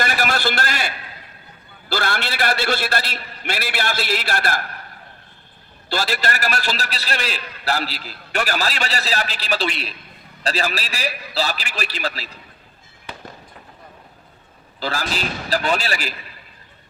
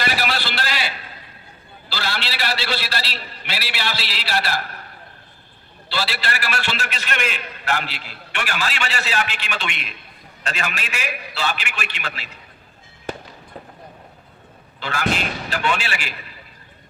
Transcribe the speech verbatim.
कमरा सुंदर है। तो राम जी ने कहा देखो सीता जी मैंने भी आपसे यही कहा था। तो अधिक चरण कमल सुंदर किसके हुए? राम जी की, क्योंकि हमारी वजह से आपकी कीमत हुई है। यदि हम नहीं थे तो आपकी भी कोई कीमत नहीं थी। तो राम जी जब बोलने लगे